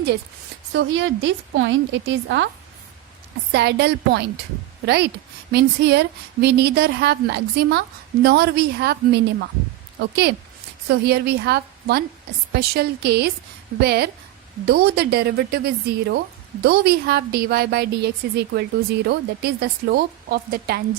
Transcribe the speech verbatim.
Yes, so here this point, it is a saddle point, right? Means here we neither have maxima nor we have minima. Okay, so here we have one special case where though the derivative is zero, though we have dy by dx is equal to zero, that is the slope of the tangent